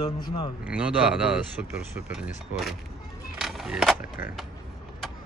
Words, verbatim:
Нужна. Ну да, да, супер, супер, не спорю. Есть такая.